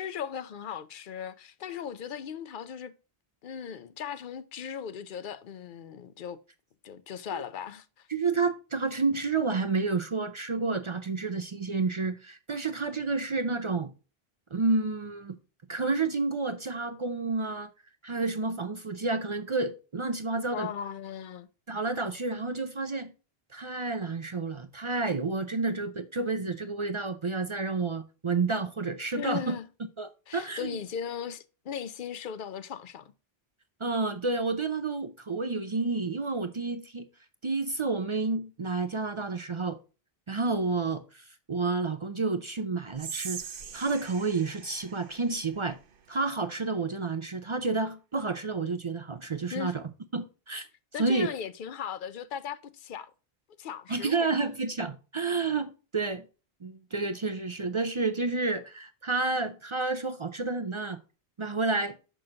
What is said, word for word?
吃着会很好吃，但是我觉得樱桃就是，嗯，榨成汁，我就觉得，嗯，就就就算了吧。其实它榨成汁，我还没有说吃过榨成汁的新鲜汁，但是它这个是那种，嗯，可能是经过加工啊，还有什么防腐剂啊，可能各乱七八糟的哇，倒来倒去，然后就发现太难受了，太，我真的这辈这辈子这个味道不要再让我闻到或者吃到。都已经内心受到了创伤。嗯，对，我对那个口味有阴影，因为我第一天第一次我们来加拿大的时候，然后我我老公就去买来吃，他的口味也是奇怪，偏奇怪，他好吃的我就难吃，他觉得不好吃的我就觉得好吃，就是那种，那所以 这样也挺好的，就大家不抢不抢食物。不抢，对，嗯这个确实是，但是就是他他说好吃的很呢，买回来。